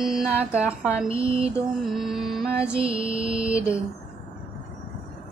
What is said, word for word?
इन्नका हमीदुम मजीद।